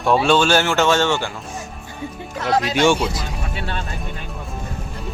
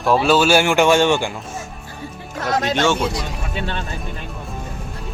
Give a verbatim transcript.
তবলা বলে আমি ওটা বাজাবো কেন? ভিডিও করছি।